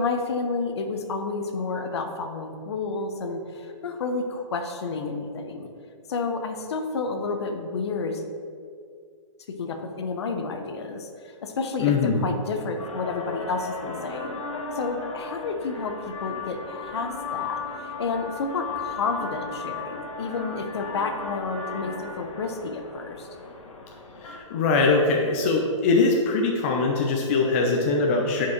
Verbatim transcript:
My family, it was always more about following rules and not really questioning anything. So I still felt a little bit weird speaking up with any of my new ideas, especially if they're quite Mhm. different from what everybody else has been saying. So, how did you help people get past that and feel more confident sharing, even if their background makes it feel risky at first? Right, okay. So it is pretty common to just feel hesitant about sh-